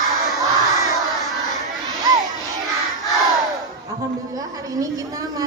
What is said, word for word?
Alhamdulillah hari ini kita